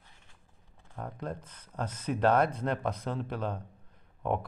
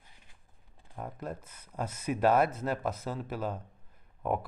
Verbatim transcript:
Atlas, as cidades, né, passando pela